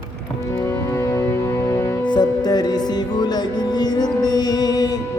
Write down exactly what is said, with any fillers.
சப்தரிசி உலகில் இருந்தே